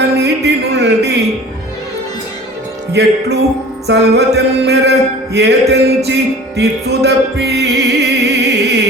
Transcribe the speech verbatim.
నీటి నుండి ఎట్లు సల్వతెమ్మెర ఏ తెంచి తిచ్చుదప్పి